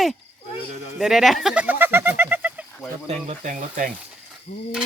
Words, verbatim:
เดี๋ยวเดี๋ยวเดี๋ยวรถแต่งรถแต่งรถแต่ง